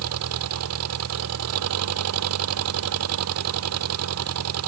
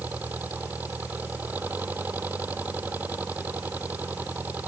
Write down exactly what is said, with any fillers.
(no speech)